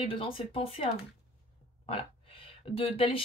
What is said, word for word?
besoin, c'est de penser à vous. Voilà. D'aller